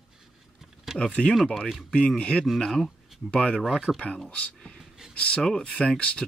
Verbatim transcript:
of the unibody being hidden now by the rocker panels. So thanks to